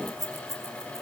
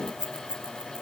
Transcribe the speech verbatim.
(no speech)